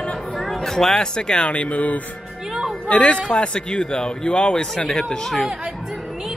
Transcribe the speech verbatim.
Classic Auni move. You know what? It is classic you though. You always tend to hit the shoe. I, I didn't need